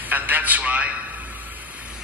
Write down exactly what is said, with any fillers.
And that's why